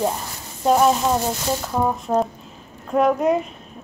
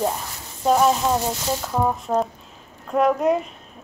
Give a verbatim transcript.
Yeah, so I have a quick haul from Kroger.